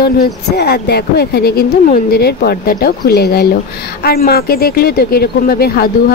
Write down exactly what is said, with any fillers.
হচ্ছে। আর দেখো এখানে কিন্তু মন্দিরের পর্দাটাও খুলে গেল। আর মাকে দেখলে তো কিরকম ভাবে হাদু